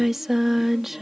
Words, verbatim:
sunshine